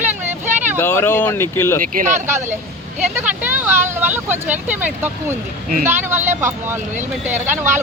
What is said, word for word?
గౌరవం నిఖిల్ కాదు కాదులే, ఎందుకంటే వాళ్ళ వాళ్ళ కొంచెం ఎంటర్టైన్మెంట్ తక్కువ ఉంది, దాని వల్లే పాపం వాళ్ళు ఎలిమెంట్ అయ్యారు. కానీ వాళ్ళు